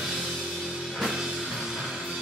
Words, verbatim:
(no speech)